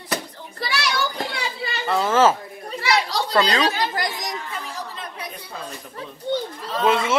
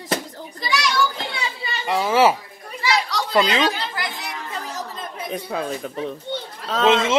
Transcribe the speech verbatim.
Could I open my present? I don't know. From you? It's probably the blue. Um,